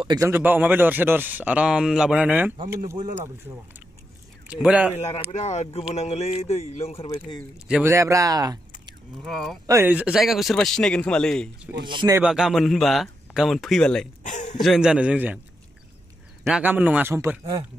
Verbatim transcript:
exam जोब्बा अमा बेदर सेदर आराम लाबोनानै जेबो जायाब्रा ओइ जायगाखौ सोरबा सिनायगोन खोमालै सिनायबा गाबोन होनबा गाबोन फैबालाय जइन जानो जोंजों ना गाबोन नङा समफोर